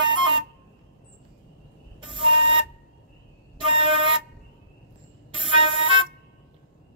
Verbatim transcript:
(no speech)